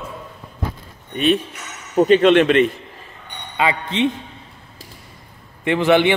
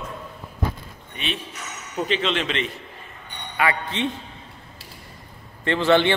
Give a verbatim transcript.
E por que que eu lembrei? Aqui temos a linha